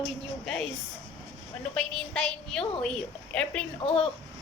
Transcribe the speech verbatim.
Gawin nyo guys. Ano pa iniintayin nyo? Airplane o